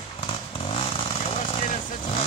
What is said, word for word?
Я вас через